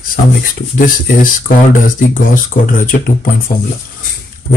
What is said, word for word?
sum x two. This is called as the Gauss quadrature two point formula.